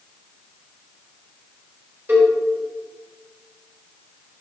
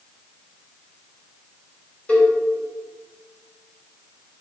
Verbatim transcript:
(no speech)